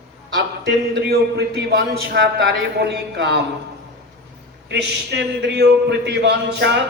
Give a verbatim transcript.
আত্মেন্দ্রিয় প্রীতিবাঞ্ছা তারে বলি কাম, কৃষ্ণেন্দ্রিয় প্রীতিবাঞ্ছা